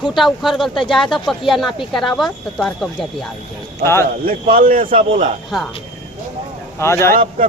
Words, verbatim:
खूटा उखड़ गल तो जाए तो पकिया नापी करावा तो तोहर कब्जा दिया जाए। लेखपाल ने ऐसा बोला। हाँ आज आपका